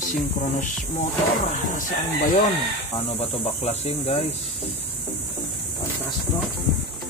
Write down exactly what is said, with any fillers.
Synchronous motor. Saan ba yun? Ano ba to baklasing guys? Patras to.